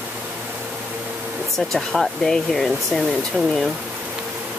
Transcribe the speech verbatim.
It's such a hot day here in San Antonio.